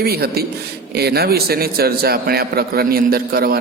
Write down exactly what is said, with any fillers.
એવી હતી એના વિશેની ચર્ચા આપણે આ પ્રકરણની અંદર કરવાની